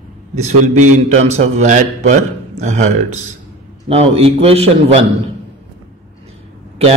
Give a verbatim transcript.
This will be in terms of watt per hertz. Now equation one.